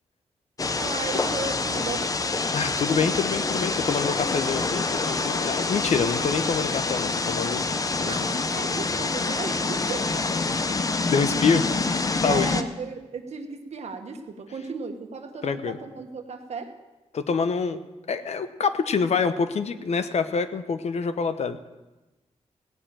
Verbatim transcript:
Ah, tudo bem, tudo bem, tudo bem. Tô tomando meu cafezinho aqui. Ah, mentira, não tô nem tomando café, não. Tô tomando... Deu um espirro? Saúde. É, eu, eu tive que espirrar, desculpa, continue. Você estava Tranquilo. tomando seu café? Tô tomando um. É, é o cappuccino, vai. É um pouquinho de Nescafé com um pouquinho de achocolatado.